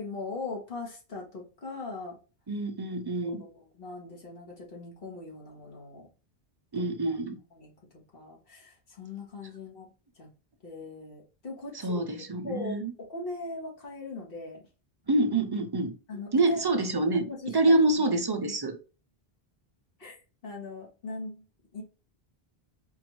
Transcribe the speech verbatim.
もうパスタとか、うんうんなんでしょう、なんかちょっと煮込むようなものうん。うとか、んお肉とか、そんな感じになっちゃって、でもこっちそうですよね。こうお米は買えるので、うんうんうんうん。あの、イタね、そうですよね。リアンのイタリアもそうです、そうです。あの、なん、い